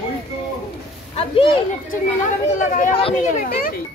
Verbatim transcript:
अभी लिपस्टिक मैंने कभी तो लगाया हुआ नहीं है बेटे।